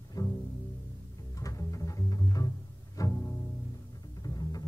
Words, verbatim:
(no speech)